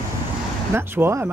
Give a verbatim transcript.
That's why I'm